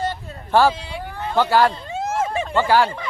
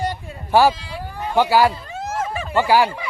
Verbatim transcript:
ครับเพราะการเพราะการ